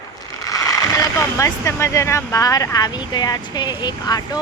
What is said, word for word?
અમે લોકો મસ્ત મજાના બહાર આવી ગયા છે એક આટો